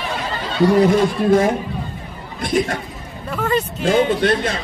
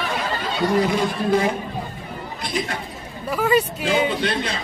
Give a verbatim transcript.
Can the horse do that? Yeah. The horse can. No, but they've got